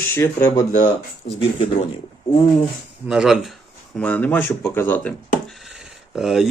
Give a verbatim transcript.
ще треба для збірки дронів? У, на жаль, у мене немає що показати.